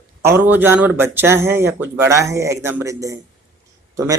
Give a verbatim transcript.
और वो जानवर बच्चा है या कुछ बड़ा है या एकदम वृद्ध है। तो मेरे